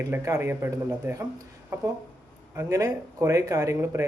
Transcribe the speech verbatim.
ിലൊക്കെ അറിയപ്പെടുന്നുണ്ട് അദ്ദേഹം. അപ്പോൾ അങ്ങനെ കുറേ കാര്യങ്ങൾ